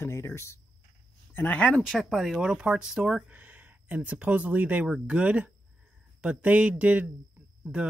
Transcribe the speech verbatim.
alternators. And I had them checked by the auto parts store, and supposedly they were good, but they did the